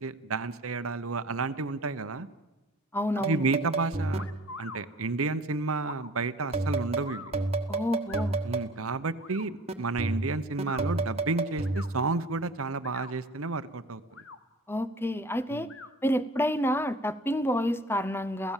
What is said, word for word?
ఈ డాన్స్‌లేయడాలు అలాంటివుంటాయి గదా! ఇవి అవునవును. మిగతా భాష అంటే ఇండియన్ సినిమా బయట అస్సలుండవివి. ఓహో! హ్మ్. కాబట్టి మన ఇండియన్ సినిమాలో డబ్బింగ్ చేస్తే సాంగ్స్ గూడా చాలా బా జేస్తేనే వర్కౌట్ అవుతది. ఓకే. అయితే హ్మ్. మీరెప్పుడైనా డబ్బింగ్ వాయిస్ కారణంగా